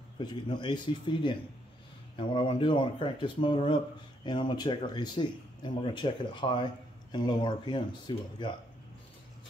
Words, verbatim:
because you get no A C feed in. Now what I want to do, I want to crank this motor up and I'm going to check our A C. And we're going to check it at high and low R P M to see what we got.